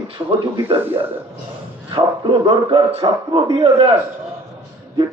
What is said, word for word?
সহযোগিতা দিয়া দেন, ছাত্র দরকার ছাত্র দিয়া দেন।